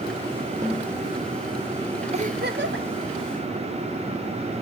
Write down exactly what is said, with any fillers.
(no speech)